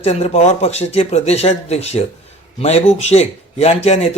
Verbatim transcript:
चंद्र पवार पक्षाचे प्रदेशाध्यक्ष महबूब शेख यांच्या नेतृत्वात